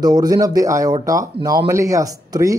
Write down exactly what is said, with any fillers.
The origin of the aorta normally has three